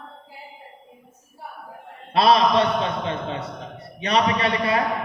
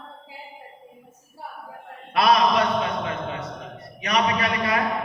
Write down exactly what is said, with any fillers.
हाँ बस बस बस बस बस यहाँ पे क्या लिखा है?